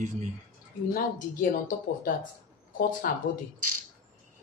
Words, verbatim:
Leave me. You knock the girl on top of that, cut her body.